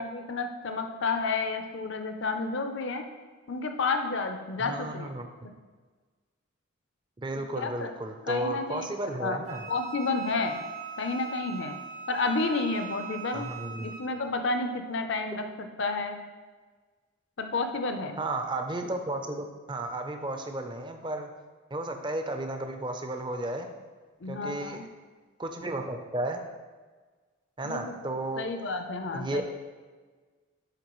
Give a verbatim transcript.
इतना चमकता है, या सूरज या चांद जो भी है, उनके पास जा जा हाँ सकूं। हाँ हाँ, बिल्कुल यार बिल्कुल, तो कहीं ना कहीं पॉसिबल है ना। पॉसिबल है, कहीं ना कहीं है, पर अभी नहीं है पॉसिबल। हाँ इसमें तो पता नहीं कितना टाइम लग सकता है, पर पॉसिबल है। हाँ, अभी तो पॉसिबल, हाँ अभी पॉसिबल नहीं है, पर हो सकता है कभी ना कभी पॉसिबल हो जाए, क्योंकि हाँ हाँ, कुछ भी हो सकता है है ये ना। तो तो सही बात है, हाँ ये सही।